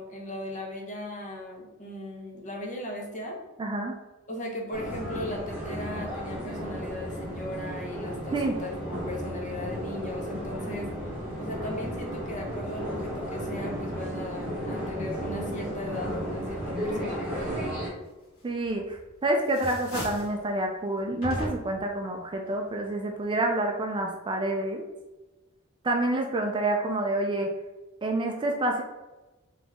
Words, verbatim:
en lo de la bella, mm, la bella y la bestia. Ajá. O sea que, por ejemplo, la tetera tenía personalidad de señora y las Sí, tocitas personalidad de niños. Entonces, o sea, también siento que de acuerdo al objeto que sea, pues van a, a tener una cierta edad o una cierta personalidad, ¿no? sí. ¿Sabes qué otra cosa también estaría cool? No sé si cuenta como objeto, pero si se pudiera hablar con las paredes, también les preguntaría como de, oye, en este espacio